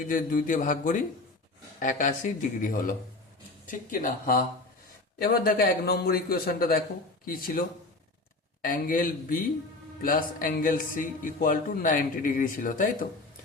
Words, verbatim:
যে দুই দিয়ে ভাগ করি একাশি ডিগ্রি হলো, ঠিক কি না? হ্যাঁ। এবার দেখো এক নম্বর ইকুয়েশনটা দেখো কি ছিল, angle B plus angle C equal to ninety degree ছিল, তাই তো?